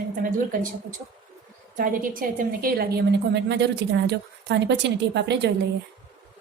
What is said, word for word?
તમે દૂર કરી શકો છો. તો આજે ટીપ છે તમને કેવી લાગી મને કોમેન્ટમાં જરૂરથી જણાવજો. તો આની પછીની ટીપ આપણે જોઈ લઈએ.